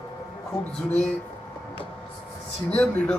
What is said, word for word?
खूप जुने senior leader